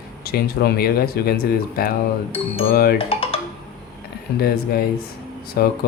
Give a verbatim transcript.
change from here guys. You can see this bell, bird, and this guys circle.